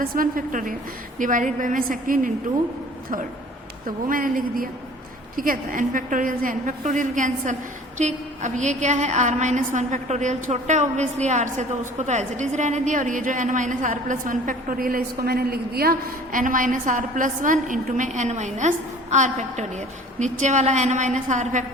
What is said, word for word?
Plus one factorial divided by में second into third, तो वो मैंने लिख दिया। ठीक है, तो एन फैक्टोरियल से एन फैक्टोरियल कैंसल। ठीक, अब ये क्या है, आर माइनस वन फैक्टोरियल छोटा है ऑब्वियसली आर से, तो उसको तो एज इट इज रहने दिया। और ये जो N minus are plus one factorial है इसको मैंने लिख दिया N minus are plus one into में एन माइनस आर फैक्टोरियल। नीचे वाला एन माइनस आर फैक्टोरियल